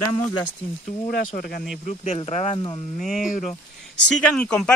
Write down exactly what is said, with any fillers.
Damos las tinturas Organic Brook del rábano negro. Sigan y compartan.